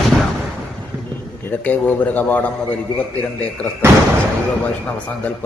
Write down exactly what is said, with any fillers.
കിഴക്കേ ഗോപുര കവാടം മുതൽ ഇരുപത്തിരണ്ട് ഏക്കർ സ്ഥലം ശൈവ വൈഷ്ണവ സങ്കല്പ